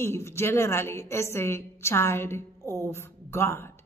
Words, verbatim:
generally as a child of God.